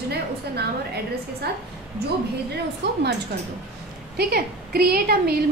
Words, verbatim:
है उसका नाम और एड्रेस के साथ जो भेज रहे हैं उसको मर्ज कर दो, ठीक है। Create a mail